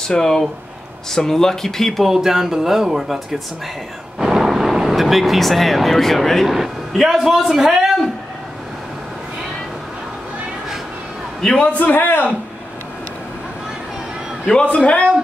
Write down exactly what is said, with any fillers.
So, some lucky people down below are about to get some ham. The big piece of ham. Here we go. Ready? You guys want some ham? You want some ham? You want some ham?